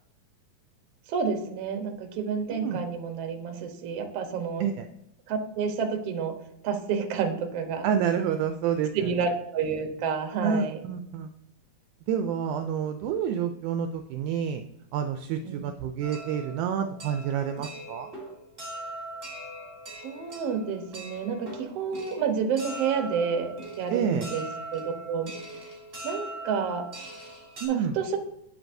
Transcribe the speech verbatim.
そうですね、なんか気分転換うん。にもなりますし、やっぱその、ええ。達成した時の達成感とかがあ、なるほど、そうです癖になるよね。というか、うんうはい。んうん。では、あの、どういう状況の時に、あの、集中がうん。途切れているなと感じられますか？そうですね、なんか基本、ま、自分の部屋でやるんええ。ですけど、なんか、ま、ふとしえ。た